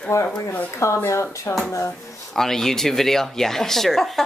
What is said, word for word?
What, we're going to comment on the... On a YouTube video? Yeah, sure.